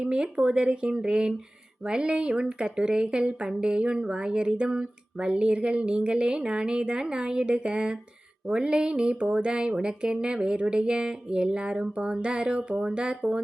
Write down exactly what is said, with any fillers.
மேற்போதருகின்றேன். வல்லையுன் கட்டுரைகள் பண்டேயுன் வாயறிதும் வல்லீர்கள் நீங்களே நானேதான் நாயிடுக. ஒல்லை நீ போதாய் உனக்கென்ன வேறுடைய எல்லாரும் போந்தாரோ போந்தார் போந்தார்